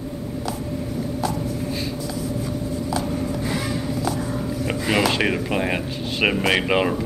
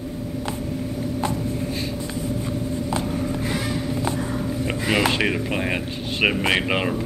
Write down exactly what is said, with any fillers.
You'll see the plants, seven million dollar